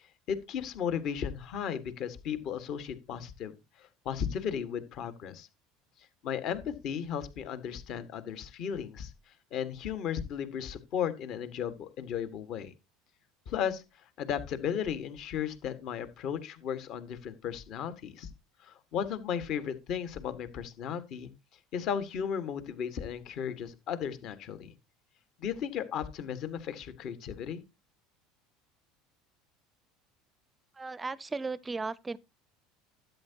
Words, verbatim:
It keeps motivation high because people associate positive positivity with progress. My empathy helps me understand others' feelings, and humor delivers support in an enjoyable, enjoyable way. Plus, adaptability ensures that my approach works on different personalities. One of my favorite things about my personality is how humor motivates and encourages others naturally. Do you think your optimism affects your creativity? Well, absolutely. Optimism